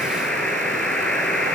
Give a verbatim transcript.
(no speech)